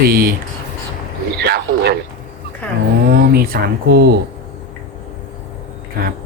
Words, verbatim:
สี่มีสามคู่เลยค่ะโอ้มีสามคู่ครับ